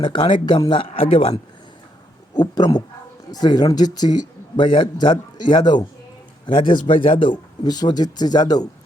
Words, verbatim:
અને કાણેક ગામના આગેવાન ઉપપ્રમુખ શ્રી રણજીતસિંહભાઈ યાદવ, રાજેશભાઈ જાદવ, વિશ્વજીતસિંહ જાદવ,